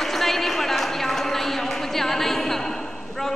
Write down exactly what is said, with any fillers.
सोचना ही नहीं पड़ा कि आऊँ नहीं आऊँ, मुझे आना ही था।